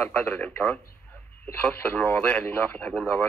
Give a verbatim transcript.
قدر الإمكان بتخص المواضيع اللي ناخذها بالنظري